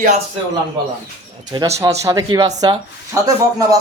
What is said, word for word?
আসছে উলান পালান। আচ্ছা, এটা সাথে কি বাচ্চা? সাথে বকনা।